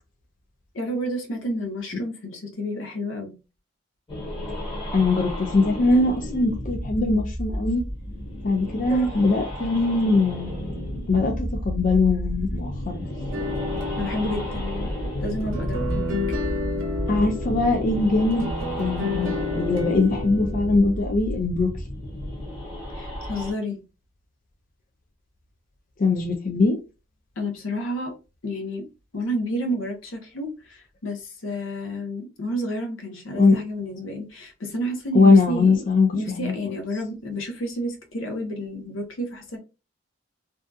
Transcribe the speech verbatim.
تعرف برضه سمعت إن المشروم في السوتيه بيبقى حلو أوي. انا ما جربتوش. انت عارفه ان انا اصلا ما كنتش بحب المشروم قوي. بعد كده بدات يعني بدات اتقبله مؤخرا. أنا باحبه جدًا، لازم أبقى أدوقه لك. عارفه بقى ايه الجامد آه، اللي بقيت بحبه فعلا برضه قوي؟ البروكلي. بتهزري! انت مش بتحبيه؟ أنا بصراحة يعني وأنا كبيرة ما جربتش أكله، بس آمم، وأنا صغيرة ما كانش ألذ وانا حاجة بالنسبة لي، بس أنا حاسة إني وانا وأنا نفسي صغيره ما كنتش نفسي بحبه يعني خالص. أجرب باشوف recipes كتير أوي بالبروكلي، فحاسة